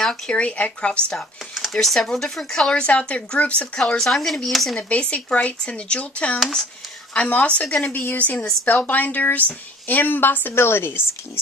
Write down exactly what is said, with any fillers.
now carry at crop stop. There's several different colors out there, groups of colors. I'm going to be using the Basic Brights and the Jewel Tones. I'm also going to be using the Spellbinders Impossibilities. Can you